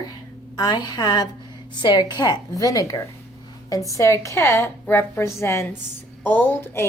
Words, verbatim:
I have serke, vinegar. And serke represents old age.